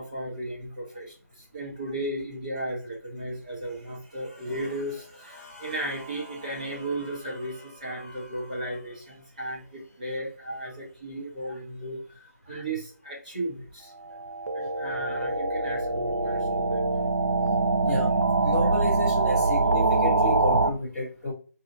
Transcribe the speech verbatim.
of our young professionals. Then today, India is recognized as a, one of the leaders in I T. It enables the services and the globalizations, and it played uh, as a key role in, the, in these achievements. Uh, you can add some more points to that. Yeah, globalization has significantly contributed to